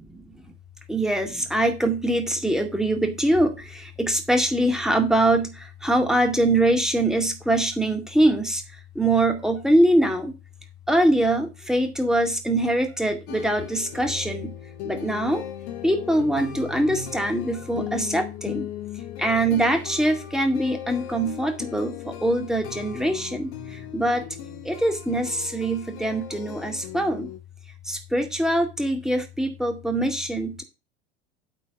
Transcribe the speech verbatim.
Yes, I completely agree with you, especially h- about how our generation is questioning things more openly now. Earlier, faith was inherited without discussion, but now people want to understand before accepting. And that shift can be uncomfortable for older generation, but it is necessary for them to know as well. Spirituality gives people permission